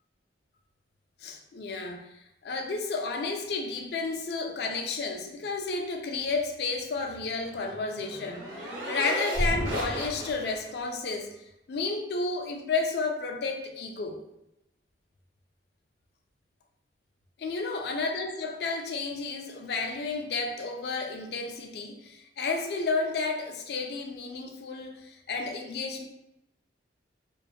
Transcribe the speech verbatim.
Yeah, uh, this honesty deepens uh, connections because it creates space for real conversation rather than polished responses meant to impress or protect ego. And you know, another subtle change is valuing depth over intensity as we learn that steady, meaningful, and engaged